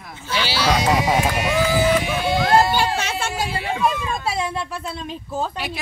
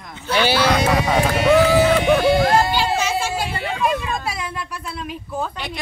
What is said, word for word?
Pero ¿qué pasa? Que yo no soy bruta de andar pasando mis cosas.